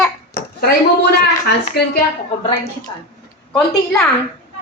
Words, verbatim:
Try mo muna. Sunscreen kaya, kukubrain kita. Konti lang.